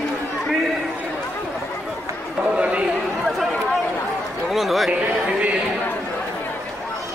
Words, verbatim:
有工作队。